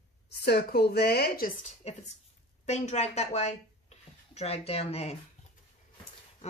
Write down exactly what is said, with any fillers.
circle there. Just if it's being dragged that way, drag down there.